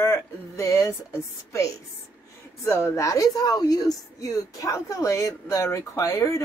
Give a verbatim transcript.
this space. So that is how you, you calculate the required